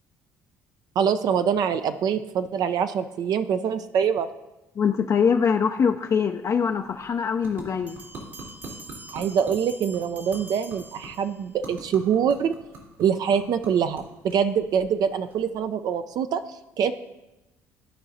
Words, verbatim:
خلاص رمضان على الابواب، فاضل عليه عشر ايام. كل سنه وانت طيبه. وانت طيبة يا روحي وبخير. ايوه انا فرحانة قوي انه جاي. عايزه اقول لك ان رمضان ده من احب الشهور اللي في حياتنا كلها، بجد بجد بجد. انا كل سنه ببقى مبسوطه كأن